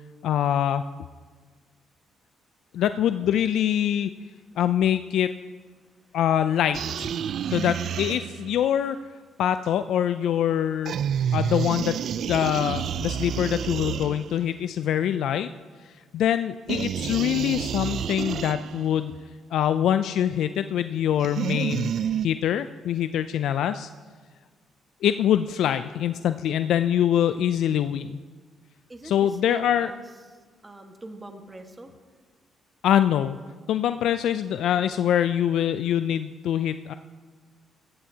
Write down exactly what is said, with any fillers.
uh, that would really uh, make it uh, light, so that if your pato or your uh, the one that the the sleeper that you will going to hit is very light, then i- it's really something that would uh, once you hit it with your main hitter, we hitter chinelas, it would fly instantly and then you will easily win. Is it the So there same are as um, tumbang preso? ano, tumbang preso is the- uh, is where you will you need to hit